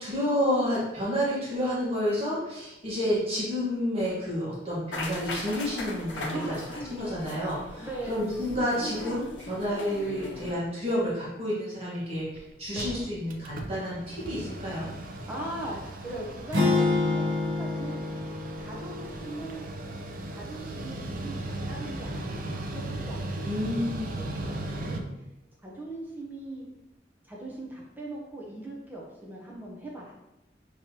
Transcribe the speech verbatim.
두려워한 변화를 두려워하는 거에서 이제 지금의 그 어떤 변화를 즐기시는 분들이 사신 거잖아요. 네. 그럼 누군가 지금 변화에 대한 두려움을 갖고 있는 사람에게 주실 수 있는 간단한 팁이 있을까요? 아, 그래. 음. 자존심이 자존심 다 빼놓고 잃을 게 없으면 한번 해봐라.